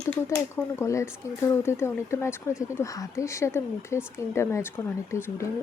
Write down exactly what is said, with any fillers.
সত্যি কথা এখন গলার স্কিনটার ওতে অনেকটা ম্যাচ করেছে, কিন্তু হাতের সাথে মুখের স্কিনটা ম্যাচ করা অনেকটাই জরুরি। আমি